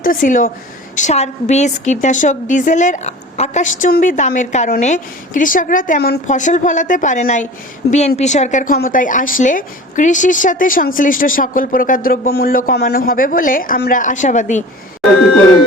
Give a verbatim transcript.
তো ছিল সার, বীজ, কীটনাশক, ডিজেলের আকাশচুম্বী দামের কারণে কৃষকরা তেমন ফসল ফলাতে পারে নাই। বিএনপি সরকার ক্ষমতায় আসলে কৃষির সাথে সংশ্লিষ্ট সকল প্রকার দ্রব্যমূল্য কমানো হবে বলে আমরা আশাবাদী।